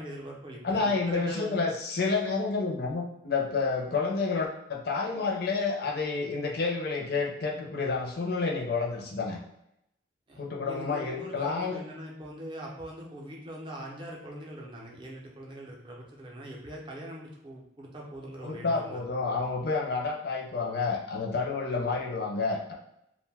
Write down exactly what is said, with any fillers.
ஆனா இந்த விஷயத்துல சில நேரங்கள்ல இந்த ப குழந்தைகளோட தாய்மார்களே அதை இந்த கேள்விகளை கே கேட்கக்கூடியதான சூழ்நிலை இன்னைக்கு வளர்ந்துருச்சு தானே! கூட்டு குடும்பமா இன்னொரு இன்னொரு காரணம் இருக்கலான்னு என்னன்னா, இப்ப வந்து அப்ப வந்து கு வீட்ல வந்து ஐந்து, ஆறு குழந்தைகள் இருந்தாங்க. ஏழு, எட்டு குழந்தைகள் இருக்கிற பட்சத்தில என்னன்னா, எப்படியாவது கல்யாணம் முடிச்சு கு குடுத்தா போதுங்கிற ஒரு குடுத்தா எண்ணம் இருந்தது. போதும். அவங்க போய் அங்க அடாப்ட் ஆயிக்குவாங்க. அந்த தழுவல்ல மாறிடுவாங்க.